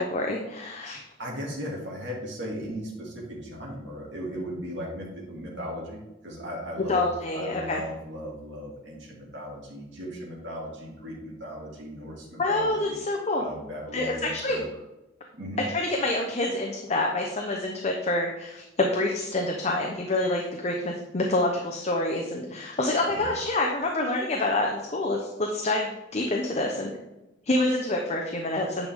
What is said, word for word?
category. I guess, yeah, if I had to say any specific genre, it it would be like myth mythology, 'cause I I love I Mythology, okay. love, love, love ancient mythology, Egyptian mythology, Greek mythology, Norse Oh, that's mythology, so cool. uh, I it's Babylonian, actually so I Mhm. try to get my own kids into that. My son was into it for a brief stint of time. He really liked the Greek myth mythological stories, and I was like, "Oh my Mhm. gosh, yeah, I remember learning about that in school. Let's let's dive deep into this," and he was into it for a few minutes, and